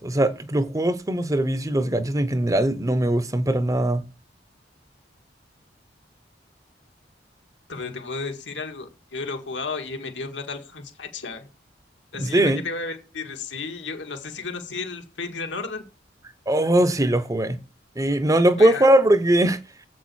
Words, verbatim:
O sea, los juegos como servicio y los gachas en general no me gustan para nada. Pero te puedo decir algo. Yo lo he jugado y he metido plata al gacha. Así que, ¿para qué Sí. te voy a mentir? Sí, yo no sé si conocí el Fate Grand Order. Oh, sí, lo jugué. Y no lo puedo jugar porque